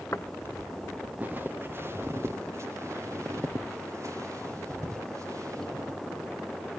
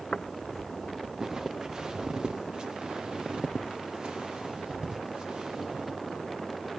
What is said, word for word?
(no speech)